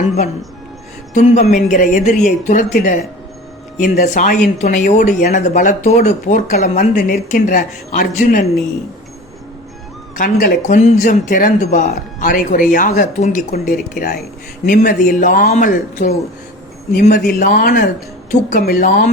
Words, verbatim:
நண்பன். துன்பம் என்கிற எதிரியை துரத்திட இந்த சாயின் துணையோடு எனது பலத்தோடு போர்க்களம் வந்து நிற்கின்ற அர்ஜுனன் நீ. கண்களை கொஞ்சம் திறந்து பார். அரைகுறையாக தூங்கிக் கொண்டிருக்கிறாய். நிம்மதி இல்லாமல் நிம்மதி இல்லாத தூக்கம் இல்லாமல்